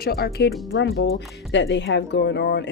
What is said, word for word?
Arcade Rumble that they have going on.